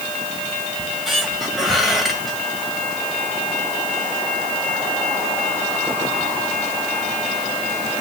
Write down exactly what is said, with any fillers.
(no speech)